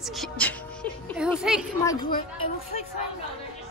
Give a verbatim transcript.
It looks like my gr- it looks like some